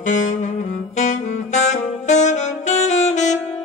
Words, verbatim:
Mm-hmm.